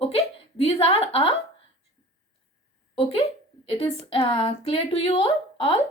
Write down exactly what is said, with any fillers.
Okay, these are a okay. It is uh, clear to you all all